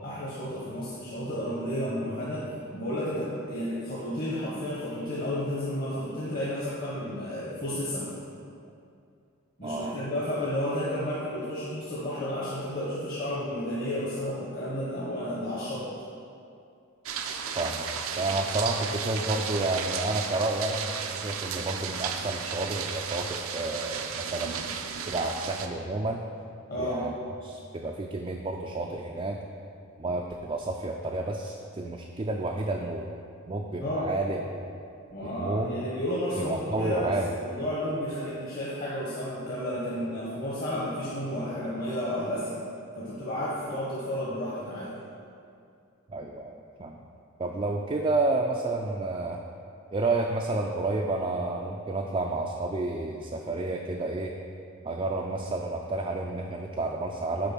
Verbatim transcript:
احلى شواطئ في مصر، شواطئ رمليه ممهده. بقول لك انت يعني خطوتين، حرفيا خطوتين، اول ما تنزل الميه خطوتين تلاقي نفسك فاهم آه، في وسط السماء. مش اه. محتاج بقى فاهم اللي هو تركب مركب وتخش في نص البحر بقى عشان تبدا تشوف الشعاب المرجانيه والسمك والكلام ده. لا، هو ده على الشط. فاهمك. فأنا بصراحة كنت شايف برضو، يعني أنا كرأيي يعني شايف إن برضو من أحسن الشواطئ هي شواطئ آه، مثلا كده على الساحل عموما. اه. يعني بتبقى في كمية برضو شواطئ هناك، المياه بتبقى صافية بطريقة، بس المشكلة الوحيدة الموج. الموج بيبقى اه. عالي. ما الموج يعني بيقولوا مرسى بيبقى مطروح قوي كده، بس وعالي. موضوع الموج بيخليك مش شايف حاجه والسمك والكلام ده، لكن في مرسى علم مفيش موج ولا حاجه، الميه راسيه، فانت بتبقى عارف تقعد تتفرج براحتك عادي. أيوه أيوه فاهم. طب لو كده مثلا آه، إيه رأيك مثلا قريب أنا ممكن أطلع مع أصحابي سفرية كده، إيه أجرب مثلا أقترح عليهم إن إحنا نطلع لمرسى علم.